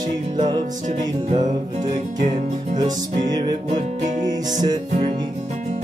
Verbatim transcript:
She loves to be loved again. Her spirit would be set free.